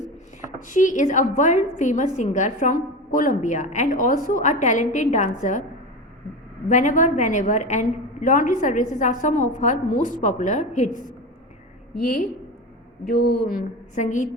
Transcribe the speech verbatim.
She is a world famous singer from Colombia and also a talented dancer. Whenever, whenever and laundry services are some of her most popular hits. ये जो संगीत